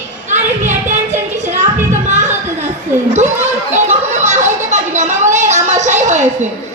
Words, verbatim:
আরে মিয়া টেনশন কিসের, আপনি তো মা হতে যাচ্ছেন। দূর এই কথা মা হইতে পারি না, আমার মনে আমার সাই হয়েছে।